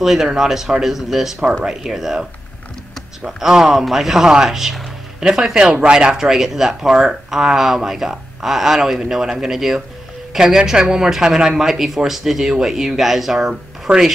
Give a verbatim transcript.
Hopefully they're not as hard as this part right here, though. Oh my gosh. And if I fail right after I get to that part, oh my god. I, I don't even know what I'm going to do. Okay, I'm going to try one more time, and I might be forced to do what you guys are pretty sure